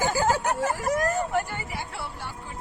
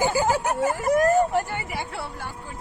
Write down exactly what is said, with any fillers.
ও তো ওই দেখো ব্লগ